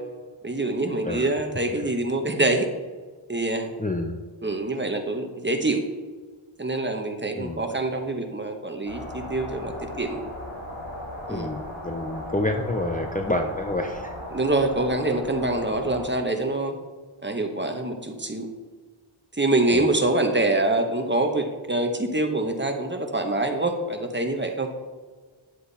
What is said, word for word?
Ví dụ như mấy đứa À. thấy cái gì thì mua cái đấy, thì, à, Ừm. ừm, như vậy là cũng dễ chịu. Cho nên là mình thấy cũng Ừm. khó khăn trong cái việc mà quản lý chi tiêu cho nó tiết kiệm. Ừm, Ừm. mình cố gắng để mà cân bằng đó các bạn. Đúng rồi, cố gắng để mà cân bằng đó làm sao để cho nó, à, hiệu quả hơn một chút xíu. Thì mình nghĩ một Ừm. số bạn trẻ, à, cũng có việc, ờ, chi tiêu của người ta cũng rất là thoải mái, đúng không? Bạn có thấy như vậy không?